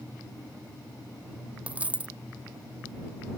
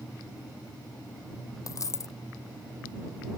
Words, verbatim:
(no speech)